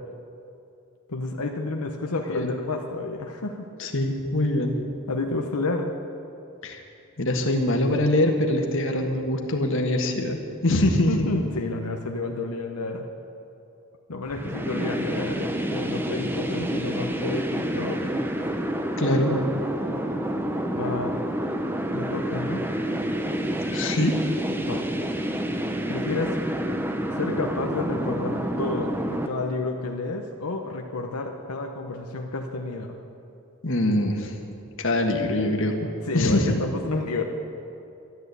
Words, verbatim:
Entonces ahí tendría una excusa para Bien. aprender más todavía. Sí, muy bien. ¿A ti te gusta leer? Mira, soy malo para leer, pero le estoy agarrando gusto por la universidad. Sí, la universidad igual te obliga a leer. Lo malo es que te obligan a leer. Claro. Sí. ¿Quieres ser capaz de recordar todo, cada libro que lees o recordar cada conversación que has tenido? Mm, cada libro, yo creo. Sí, porque estamos en un nivel.